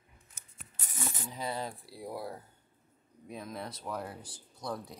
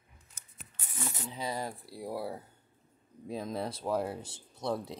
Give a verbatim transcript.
you can have your B M S wires plugged